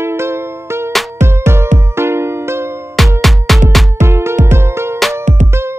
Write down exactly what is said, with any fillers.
(no speech)